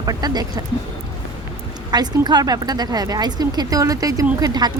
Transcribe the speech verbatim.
ব্যাপারটা দেখা আইসক্রিম খাওয়ার ব্যাপারটা দেখা যাবে। আইসক্রিম খেতে হলে তো এই যে মুখের ঢাকনা